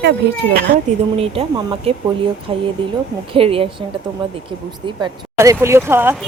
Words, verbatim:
একটা ভিড় ছিল না। দিদিমণিটা মাম্মাকে পোলিও খাইয়ে দিল, মুখের রিয়াকশনটা তোমরা দেখে বুঝতেই পারছো। আমাদের পোলিও খাওয়া